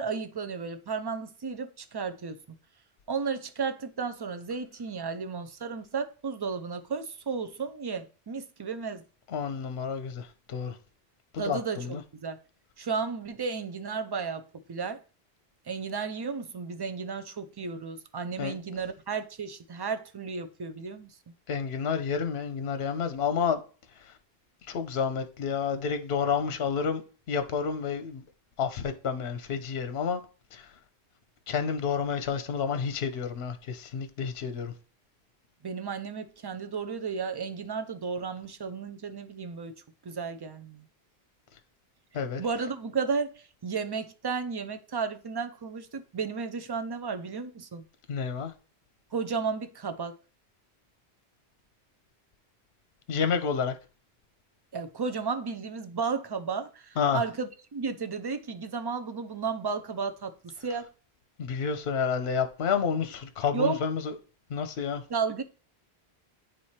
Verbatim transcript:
Ayıklanıyor böyle parmağınla sıyırıp çıkartıyorsun. Onları çıkarttıktan sonra zeytinyağı, limon, sarımsak buzdolabına koy, soğusun, ye. Mis gibi meze. On numara güzel. Doğru. Bu da Tadı da aklımda. çok güzel. Şu an bir de enginar bayağı popüler. Enginar yiyor musun? Biz enginar çok yiyoruz. Annem En, enginarı her çeşit, her türlü yapıyor biliyor musun? enginar yerim ya. Enginar yemez mi? Ama çok zahmetli ya. Direkt doğranmış alırım, yaparım ve affetmem yani. Feci yerim ama kendim doğramaya çalıştığım zaman hiç ediyorum ya. Kesinlikle hiç ediyorum. Benim annem hep kendi doğruyor da ya enginar da doğranmış alınınca ne bileyim böyle çok güzel gelmiyor. Bu Evet. arada bu kadar yemekten, yemek tarifinden konuştuk. Benim evde şu an ne var biliyor musun? Ne var? Kocaman bir kabak. Yemek olarak. Yani kocaman bildiğimiz bal kabağı. Ha, Arkadaşım getirdi dedi ki Gizem al bunu bundan bal kabağı tatlısı yap. biliyorsun herhalde yapmayı ama onun su- kabuğunu Yok soyması nasıl ya? dalga